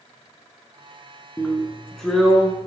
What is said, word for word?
You drill